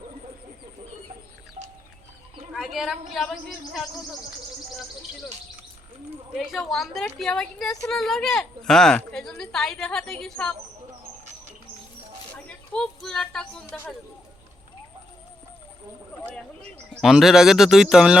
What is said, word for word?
আগে এরকম টিয়া পাখির খেয়াল হতো ছিল এইসব ওয়ানদের টিয়া পাখি নিয়ে এসেছিল লোকে হ্যাঁ সেই জন্য তাই দেখাতে কি সব আগে খুব দুই একটা কম দেখা যেত অন্ধ্রের আগে তো তুই তামিল